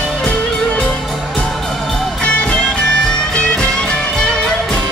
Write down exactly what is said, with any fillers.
(no speech)